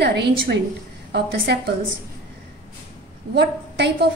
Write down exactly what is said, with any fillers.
the arrangement of the sepals, what type of